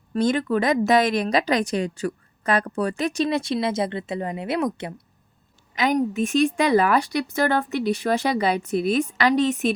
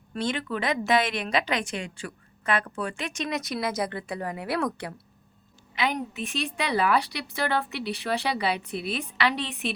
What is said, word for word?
మీరు కూడా ధైర్యంగా ట్రై చేయొచ్చు. కాకపోతే చిన్న చిన్న జాగ్రత్తలు అనేవి ముఖ్యం. And this is the last episode of the dish washer guide series. And ఈ సిరీస్